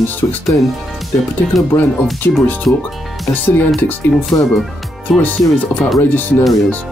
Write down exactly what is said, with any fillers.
to extend their particular brand of gibberish talk and silly antics even further through a series of outrageous scenarios.